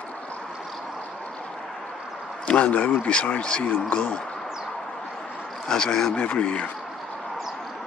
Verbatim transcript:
And I will be sorry to see them go, as I am every year.